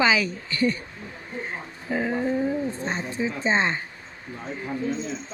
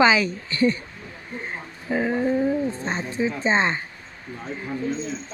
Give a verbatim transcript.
ไปเออสาธุจ้าหลายพันนะเนี่ย